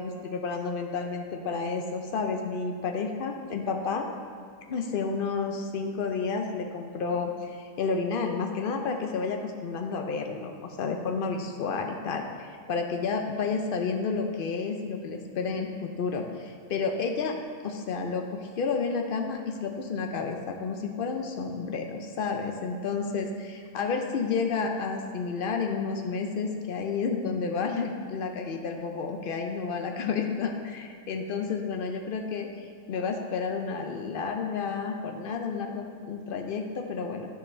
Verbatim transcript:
me estoy preparando mentalmente para eso, ¿sabes? Mi pareja, el papá, hace unos cinco días le compró el orinal, más que nada para que se vaya acostumbrando a verlo, o sea, de forma visual y tal, para que ya vaya sabiendo lo que es, lo que le espera en el futuro. Pero ella, o sea, lo cogió, lo vio en la cama y se lo puso en la cabeza, como si fuera un sombrero, ¿sabes? Entonces, a ver si llega a asimilar en unos meses que ahí es donde va la, la caguita, el bobo, que ahí no va la cabeza. Entonces, bueno, yo creo que me va a esperar una larga jornada, un largo un trayecto, pero bueno.